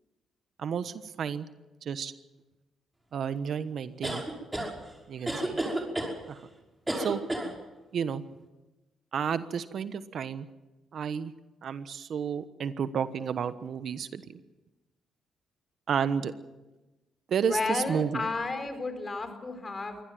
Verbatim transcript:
I'm also fine, just uh, enjoying my day, you can say. Uh-huh. So, you know, at this point of time, I am so into talking about movies with you. And there is this Well, movie. I would love to have